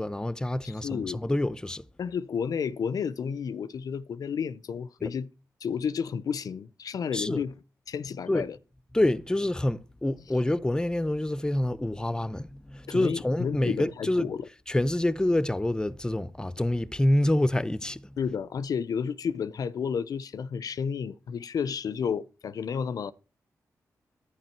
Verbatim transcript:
然后家庭啊，什么什是，么都有，就是。但是国内国内的综艺，我就觉得国内恋综和一些就我觉得就很不行，上来的人是，就千奇百怪对，的，对，就是很我我觉得国内恋综就是非常的五花八门，就是可能可从每能自己的个就是太多了。全世界各个角落的这种啊综艺拼凑在一起的。是的，而且有的时候剧本太多了，就写的很生硬，而且确实就感觉没有那么